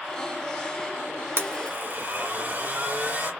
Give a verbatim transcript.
(no speech)